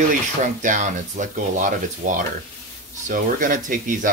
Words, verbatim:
really shrunk down. It's let go a lot of its water. So we're going to take these out.